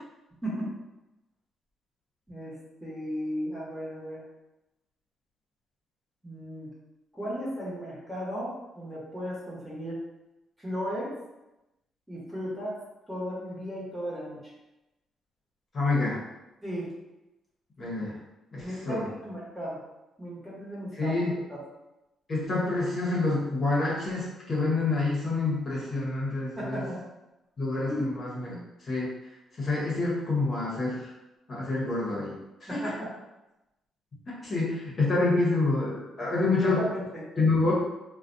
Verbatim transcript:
Este, a ver, a ver. mm, ¿Cuál es el mercado donde puedes conseguir flores y frutas todo el día y toda la noche? Jamaica. Sí, Venga, me encanta eso. tu mercado. Me encanta de mis Sí, favoritos. está precioso y los guaraches que venden ahí son impresionantes. Es lugares que más me... Sí, sí, sí, es ir como a hacer, a hacer gordo ahí. Sí, está riquísimo. Hace mucho Completamente. que no voy,